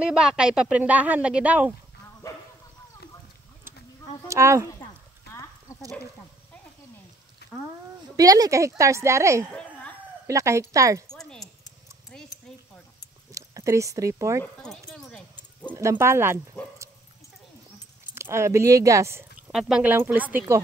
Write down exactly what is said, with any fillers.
Iba kay paprindahan lagi daw. Ah. Pila ni ka hectares dare? Pila ka hectare? three three-fourth. Dampalan. Uh, Bilyegas. At Pangkalang Plastiko.